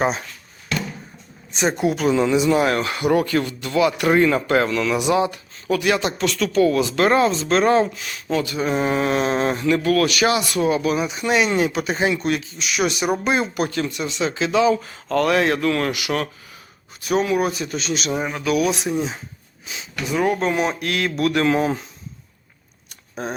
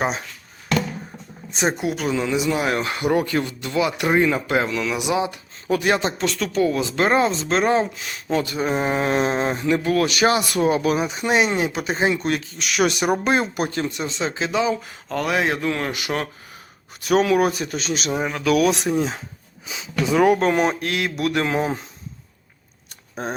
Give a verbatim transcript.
Це куплено, не знаю, років два-три, напевно, назад. От я так поступово збирав, збирав, от е- не було часу або натхнення, і потихеньку щось робив, потім це все кидав. Але я думаю, що в цьому році, точніше, мабуть, до осені, зробимо і будемо